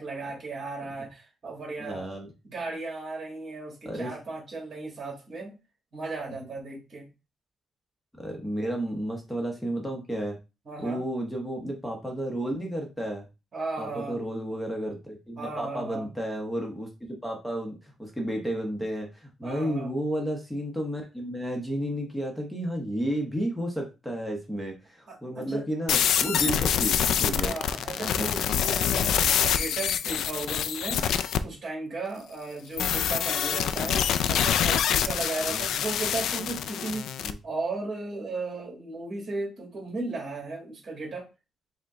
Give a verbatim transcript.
लगा के आ रहा है और बढ़िया हाँ। गाड़ियां आ रही हैं उसके, अरे चार पांच चल रही हैं साथ में, मजा आ जाता है देख के। अरे मेरा मस्त वाला सीन बताऊं क्या है। हाँ हाँ वो जब वो अपने पापा का रोल नहीं करता है, हाँ पापा का हाँ रोल वगैरह करता है कि मैं हाँ पापा हाँ बनता है और उसके जो पापा उन, उसके बेटे बनते हैं हाँ भाई। हाँ वो वाला सीन तो मैं इमेजिन ही नहीं किया था कि हाँ ये भी हो सकता है इसमें। हाँ। और अच्छा। मतलब कि ना वो दिलचस्प हो गया। हाँ, अच्छा तुमने थिएटर देखा होगा तुमने उस टाइम का, अ, जो कुर्ता पहना रहता है, अच्छा टीका लगाया रहता है, वो गेटअप तुमको किसी और मूवी से तुमको मिल रहा है उसका गेटअप?